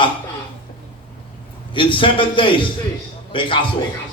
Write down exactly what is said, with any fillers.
In seven days, may kaso.